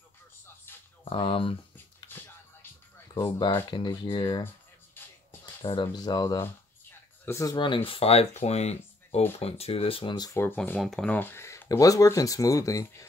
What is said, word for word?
Um, go back into here, start up Zelda. This is running five point oh point two. This one's four point one point oh. It was working smoothly.